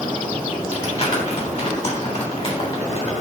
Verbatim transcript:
(no speech)